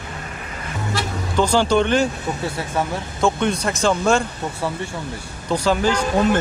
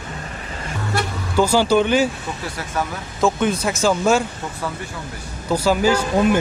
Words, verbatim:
to'qson to'rt to'qqiz yuz sakson bir to'qqiz yuz sakson bir to'qson besh o'n besh to'qson besh o'n besh